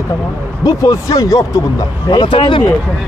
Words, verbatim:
Tamam. Bu pozisyon yoktu bunda. Anlatabildim mi?